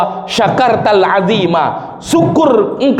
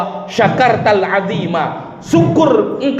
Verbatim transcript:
syakartal azima, syukur engkau